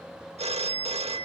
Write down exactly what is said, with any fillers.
(no speech)